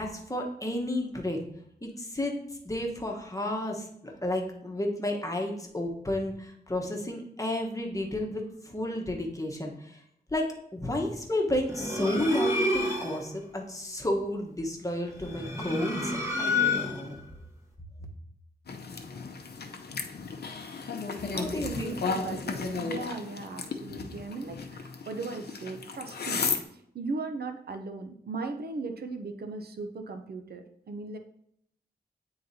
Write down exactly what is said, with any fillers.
ask for any break. It sits there for hours, like with my eyes open, processing every detail with full dedication. Like, why is my brain so loyal to gossip and so disloyal to my goals? I don't know. Definitely. Wow, that's such a note. Yeah, yeah, absolutely. I mean, like, what do I say? Trust me. You are not alone. My brain literally become a supercomputer. I mean, like,